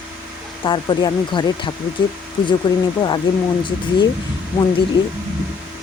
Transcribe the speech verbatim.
তারপরে আমি ঘরের ঠাকুরকে পুজো করে নেব। আগে মন্ত্র দিয়ে মন্দিরে